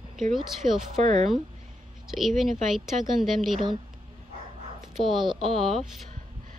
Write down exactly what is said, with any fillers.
The roots feel firm, so even if I tug on them, they don't fall off.